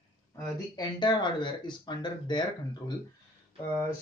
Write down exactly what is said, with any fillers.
uh, the entire hardware is under their control. Uh,